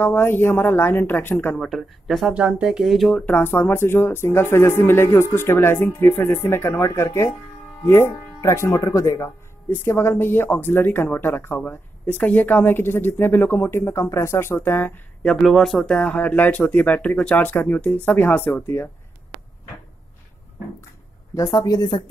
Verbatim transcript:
हुआ है ये हमारा लाइन एंड ट्रैक्शन कन्वर्टर। जैसा आप जानते हैं कि ये जो ट्रांसफार्मर से जो सिंगल फेज एसी मिलेगी उसको स्टेबलाइजिंग थ्री फेज एसी में कन्वर्ट करके ये ट्रैक्शन मोटर को देगा। इसके बगल में ये ऑक्सिलरी कन्वर्टर रखा हुआ है। इसका ये काम है कि जैसे जितने भी लोकोमोटिव में कंप्रेसर्स होते हैं या ब्लोअर्स होते हैं, हेडलाइट्स होती है, बैटरी को चार्ज करनी होती है, सब यहाँ से होती है। जैसा आप ये देख सकते हैं